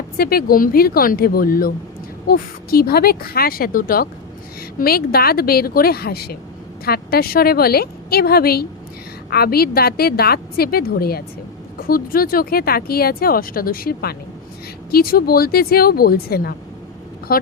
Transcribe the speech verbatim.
চেপে গম্ভীর কণ্ঠে বলল, উফ, কিভাবে খাস এত টক? মেঘ দাঁত বের করে হাসে, ঠাট্টার স্বরে বলে, এভাবেই। আবির দাঁতে দাঁত চেপে ধরে আছে, ক্ষুদ্র চোখে তাকিয়ে আছে অষ্টাদশীর পানে। কিছু বলতে চেয়েও বলছে না।